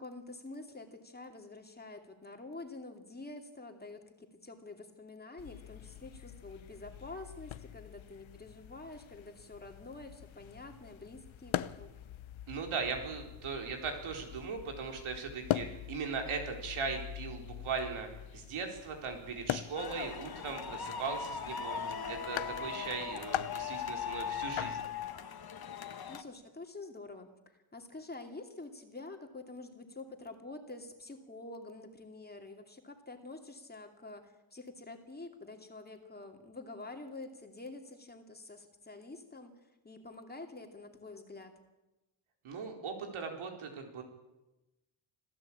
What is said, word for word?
В каком-то смысле этот чай возвращает вот на родину, в детство, дает какие-то теплые воспоминания, в том числе чувство вот безопасности, когда ты не переживаешь, когда все родное, все понятное, близкие вокруг. Ну да, я, бы, то, я так тоже думаю, потому что я все-таки именно этот чай пил буквально с детства, там перед школой, утром просыпался с него. Это такой чай действительно со мной всю жизнь. Ну, слушай, это очень здорово. А скажи, а есть ли у тебя какой-то, может быть, опыт работы с психологом, например, и вообще как ты относишься к психотерапии, когда человек э, выговаривается, делится чем-то со специалистом, и помогает ли это, на твой взгляд? Ну, опыта работы как бы